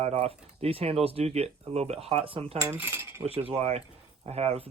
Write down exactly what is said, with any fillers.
off. These handles do get a little bit hot sometimes, which is why I have